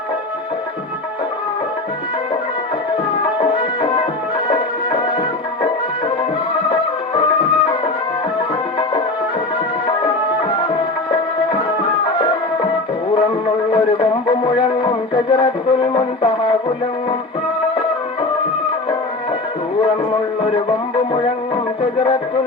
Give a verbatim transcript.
തുറന്നുള്ളൊരു കൊമ്പ് മുഴങ്ങും ഷജറത്തുൽ മുൻതഹ കുലുങ്ങും തുറന്നുള്ളൊരു കൊമ്പ് മുഴങ്ങും ഷജറത്തുൽ